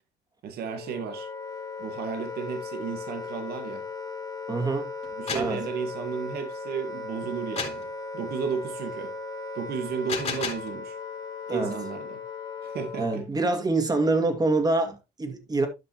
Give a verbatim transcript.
Mesela şey var. Bu hayaletlerin hepsi insan krallar ya. Hı hı. Müşahede Evet. eden insanların hepsi bozulur yani. dokuza dokuz çünkü. dokuz yüzün dokuzu da bozulmuş. Evet. İnsanlarda. Evet. Biraz insanların o konuda id- ira-